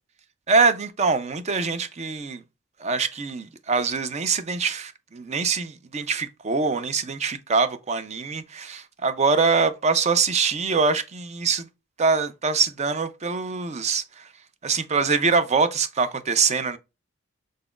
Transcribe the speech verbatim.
É, então, muita gente que acho que às vezes nem se identif nem se identificou, nem se identificava com o anime, agora passou a assistir. Eu acho que isso tá, tá se dando pelos, assim, pelas reviravoltas que estão acontecendo.